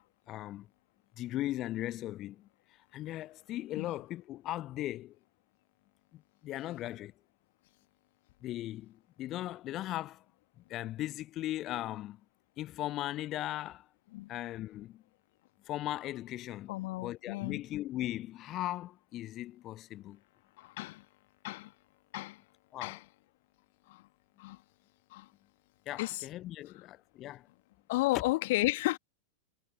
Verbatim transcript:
um, degrees and the rest of it. And there are still a lot of people out there, they are not graduate. They they don't they don't have um, basically um, informal neither um, formal education, Formal, but they are yeah. making wave. How is it possible? Wow. Yeah, you can It's help me out with that. Yeah. oh, okay.